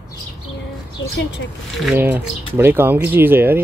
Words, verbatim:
Yeah, you can check it. Yeah, बड़े काम की चीज़ है यार।